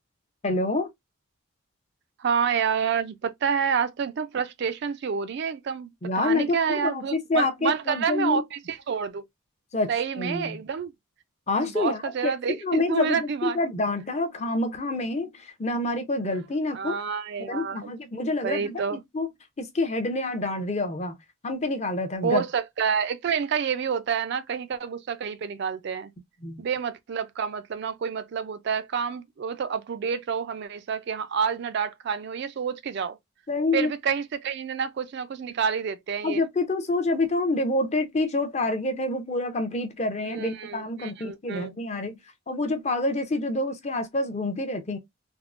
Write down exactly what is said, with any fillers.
Hello. हाँ यार, पता है आज तो एकदम फ्रस्ट्रेशन सी हो रही है। एकदम यार पता मैं नहीं तो क्या है खुद यार। ऑफिस से मन, आके मन कर थक रहा है मैं गई हूँ। ऑफिस ही छोड़ दूँ। सच सही में में। एकदम आज तो बॉस का यार चेहरा कैसे देख के हमें तो मेरा जबरदस्ती का दिमाग। डांटा खामखा में। ना हमारी कोई गलती ना कुछ। हाँ पता नहीं यार, कहाँ की, मुझे लग रहा वही था ना तो। इसको इसके हेड ने यार डांट दिया होगा। हम पे निकाल रहा था हो घर। सकता है, एक तो इनका ये भी होता है ना, कहीं का गुस्सा कहीं पे निकालते हैं। बेमतलब का, मतलब ना कोई मतलब होता है काम। वो तो अप टू डेट रहो हमेशा कि हाँ आज ना डांट खानी हो, ये सोच के जाओ। सही फिर में। भी कहीं से कहीं ना कुछ ना कुछ निकाल ही देते हैं और ये। जबकि तो सोच, अभी तो हम डिवोटेड थी, जो टारगेट है वो पूरा कंप्लीट कर रहे हैं, बिना हम्म काम कंप्लीट हम्म किए घर हम्म। नहीं आ रहे। और वो जो पागल जैसी जो दो उसके आसपास घूमती रहती,